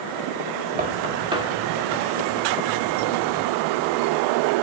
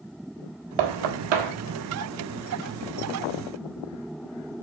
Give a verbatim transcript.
(no speech)